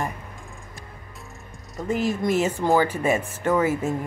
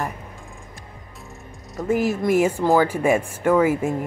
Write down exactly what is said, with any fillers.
Believe me, it's more to that story than you